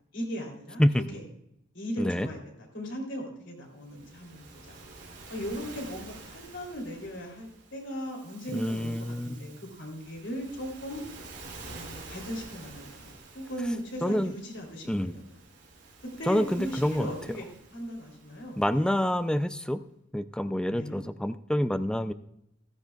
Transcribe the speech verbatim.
일이 아니라 그게 일을 네. 좋아했겠다. 그럼 상대가 어떻게 나오는지 한번 보자. 아 요런 게 뭔가 판단을 내려야 할 때가 언젠가 온 것 음. 같은데 그 관계를 쪼끔 어 개선시켜 나가든지 혹은 최소한 저는 유지라도 음. 시키든 저는 그때 근데 그 그런 것 시기를 같아요. 어떻게 판단하시나요? 만남의 횟수 그러니까 뭐 예를 네네. 들어서 반복적인 만남이